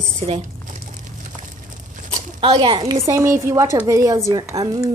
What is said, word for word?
today. Oh yeah, and the same if you watch our videos, you're um.